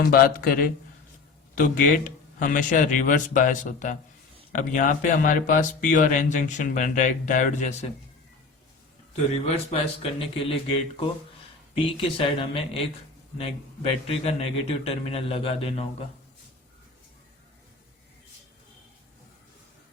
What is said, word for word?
हम बात करें तो गेट हमेशा रिवर्स बायस होता है। अब यहाँ पे हमारे पास पी और एन जंक्शन बन रहा है एक डायोड जैसे, तो रिवर्स बायस करने के लिए गेट को पी के साइड हमें एक बैटरी का नेगेटिव टर्मिनल लगा देना होगा।